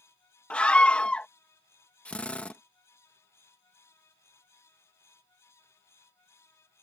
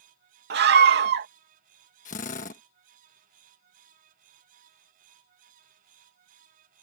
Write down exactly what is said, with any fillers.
(no speech)